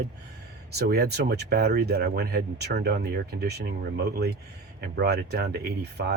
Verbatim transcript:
So we had so much battery that I went ahead and turned on the air conditioning remotely and brought it down to eighty-five.